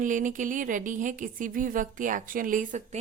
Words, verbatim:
लेने के लिए रेडी है, किसी भी वक्त ये एक्शन ले सकते हैं।